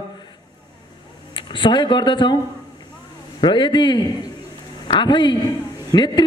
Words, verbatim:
सहयोग गर्दछौँ र यदि आफै नेतृत्व